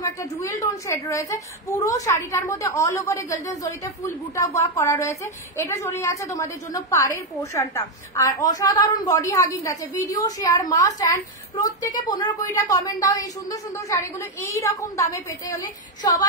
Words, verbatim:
একটা dual tone shade রয়েছে। পুরো শাড়িটার মধ্যে অল ওভারে গোল্ডেন জরিতে ফুল বুটা ওয়ার্ক করা রয়েছে। এটা চলে যাচ্ছে তোমাদের জন্য পাড়ের পোর্শনটা, আর অসাধারণ বডি হাগিং আছে। ভিডিও শেয়ার মাস্ট অ্যান্ড প্রত্যেকে পনেরো কুড়িটা কমেন্ট দাও। এই সুন্দর সুন্দর শাড়িগুলো এইরকম দামে পেতে হলে সবাই